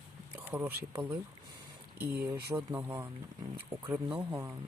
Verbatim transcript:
хороший полив і жодного укривного